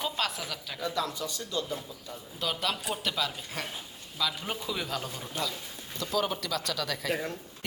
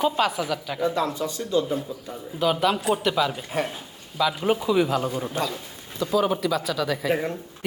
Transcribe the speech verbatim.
পাঁচ হাজার টাকা দাম চাচ্ছি, দরদাম করতে হবে, দরদাম করতে পারবে। হ্যাঁ, বাটগুলো খুবই ভালো গরুটা। তো পরবর্তী বাচ্চাটা দেখাই।